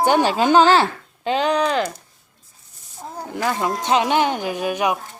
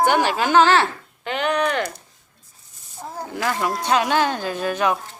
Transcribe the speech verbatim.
真的看到呢，ờ nó không thao nó rồi rồi rồi